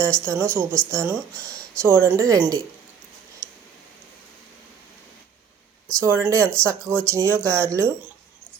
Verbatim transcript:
చేస్తానో చూపిస్తాను, చూడండి రండి. చూడండి ఎంత చక్కగా వచ్చినాయో గారెలు.